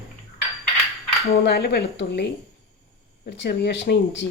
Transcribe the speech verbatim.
മൂന്നാല് വെളുത്തുള്ളി, ഒരു ചെറിയ കഷ്ണം ഇഞ്ചി,